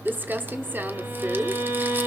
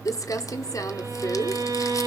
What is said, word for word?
Disgusting sound of food.